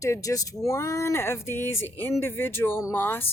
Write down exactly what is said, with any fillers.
just one of these individual moss